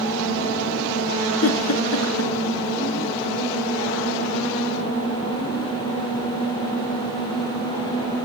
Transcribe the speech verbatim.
(no speech)